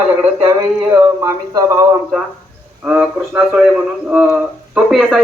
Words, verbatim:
माझ्याकडे त्यावेळी मामीचा भाऊ आमचा कृष्णा सोळे म्हणून तो पी एस आय